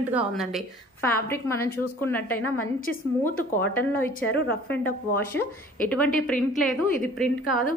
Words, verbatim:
గా ఉందండి. ఫ్యాబ్రిక్ మనం చూసుకున్నట్టయినా మంచి స్మూత్ కాటన్ లో ఇచ్చారు. రఫ్ అండ్ టఫ్ వాష్, ఎటువంటి ప్రింట్ లేదు. ఇది ప్రింట్ కాదు,